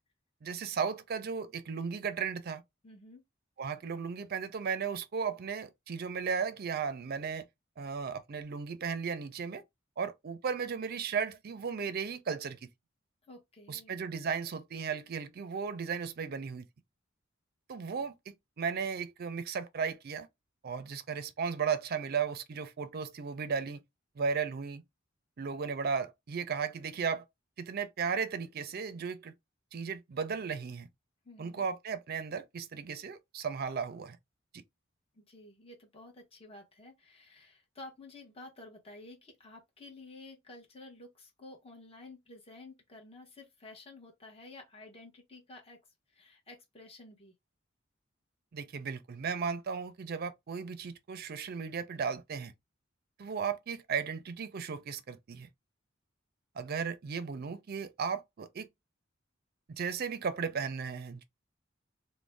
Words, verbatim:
जैसे साउथ का जो एक लुंगी का ट्रेंड था, हुँ, हुँ। वहाँ के लोग लुंगी पहनते तो मैंने उसको अपने चीज़ों में ले आया कि हाँ, मैंने अ, अपने लुंगी पहन लिया नीचे में और ऊपर में जो मेरी शर्ट थी वो मेरे ही कल्चर की थी। ओके। उसमें जो डिज़ाइन्स होती हैं हल्की-हल्की वो डिज़ाइन उसमें ही बनी हुई थी। तो वो एक मैंने एक मिक्सअप ट्राई किया और जिसका रिस्पॉन्स बड़ा अच्छा मिला। उसकी जो फ़ोटोज़ थी वो भी डाली, वायरल हुई। लोगों ने बड़ा ये कहा कि देखिए आप कितने प्यारे तरीके से जो एक चीज़ें बदल रही हैं, हुँ, उनको हुँ। आपने अपने अंदर किस तरीके से सँभाला हुआ है। जी। जी, ये तो बहुत अच्छी बात है। तो आप मुझे एक बात और बताइए कि आपके लिए कल्चरल लुक्स को ऑनलाइन प्रेज़ेंट करना सिर्फ़ फ़ैशन होता है या आइडेंटिटी का एक्स एक्सप्रेशन भी? देखिए बिल्कुल, मैं मानता हूँ कि जब आप कोई भी चीज़ को सोशल मीडिया पे डालते हैं, तो वो आपकी एक आइडेंटिटी को शोकेस करती है। अगर ये बोलूँ कि आप एक जैसे भी कपड़े पहन रहे हैं